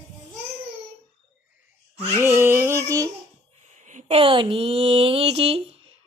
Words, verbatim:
Niji, oh Niji.